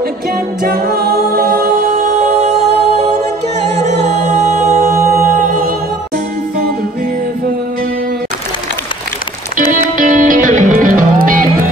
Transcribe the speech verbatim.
Get down and get up for the river.